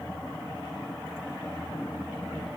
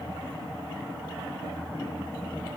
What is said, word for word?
(no speech)